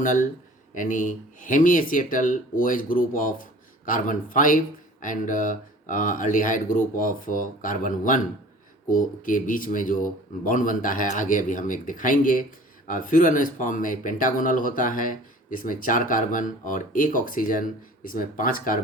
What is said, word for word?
any hemiacetal OH group of carbon five and uh, uh, aldehyde group of uh, carbon one को के बीच में जो bond बनता है आगे अभी हम एक दिखाएंगे। फ्यूरानस फॉर्म में पेंटागोनल होता है जिसमें चार कार्बन और एक ऑक्सीजन, इसमें पांच कार्बन